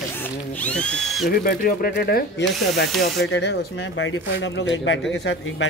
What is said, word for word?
ये भी battery operated है। ये बैटरी ऑपरेटेड है। उसमें बाय डिफॉल्ट हम लोग एक बैटरी के साथ एक